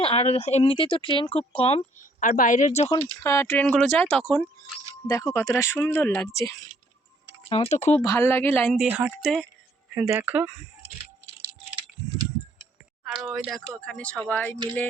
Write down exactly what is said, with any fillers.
আর এমনিতেই তো ট্রেন খুব কম, আর বাইরের যখন ট্রেনগুলো যায় তখন দেখো কতটা সুন্দর লাগছে। আমার তো খুব ভাল লাগে লাইন দিয়ে হাঁটতে। দেখো আর ওই দেখো ওখানে সবাই মিলে